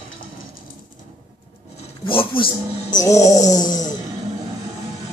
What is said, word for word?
What was... Oh!